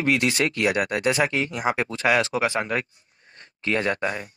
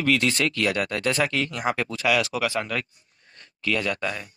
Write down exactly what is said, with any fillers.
विधि से किया जाता है, जैसा कि यहाँ पे पूछा है, इसको कैसे संग्रहित किया जाता है।